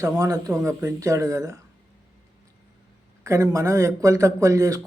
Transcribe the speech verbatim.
సమానత్వంగా పెంచాడు కదా. కానీ మనం ఎక్కువలు తక్కువలు చేసుకుంటాం.